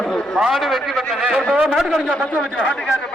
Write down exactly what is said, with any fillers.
மாடு வெற்றி பெற்றது. மாட்டுக்காரங்க